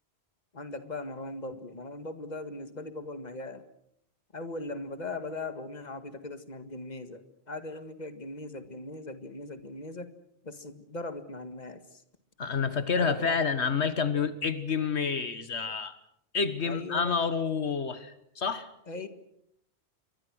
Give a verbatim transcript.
عندك بقى مروان بابلو. مروان بابلو ده بالنسبة لي بابا المجال. أول لما بدأ بدأ بأغنية عبيطة كده اسمها الجميزة، قعد يغني فيها الجميزة الجميزة الجميزة الجميزة، بس ضربت مع الناس. انا فاكرها بعد كده فعلا، عمال كان بيقول الجميزه، الجم أيوه. انا اروح، صح. أي